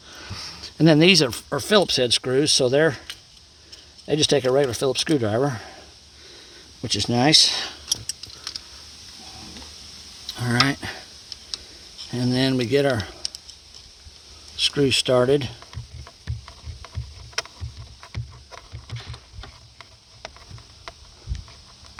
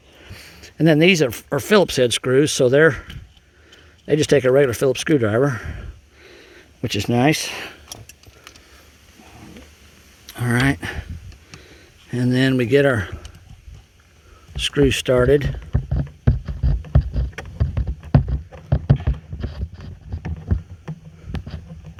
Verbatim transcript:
And then these are, are Phillips head screws, so they're they just take a regular Phillips screwdriver, which is nice. All right, and then we get our screw started.